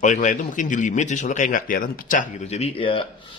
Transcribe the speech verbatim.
Kalau yang lain tuh mungkin di limit sih, soalnya kayak nggak kelihatan pecah gitu. Jadi ya